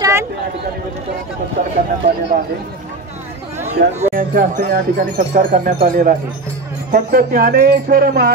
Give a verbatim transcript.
यांच्या हस्ते या ठिकाणी सत्कार करण्यात आलेला आहे. फक्त ज्ञानेश्वर